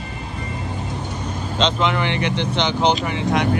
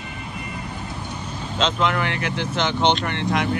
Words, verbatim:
That's one way to get this uh, Coltrane in time here.